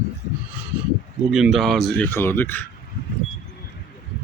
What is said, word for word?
Bugün daha az yakaladık.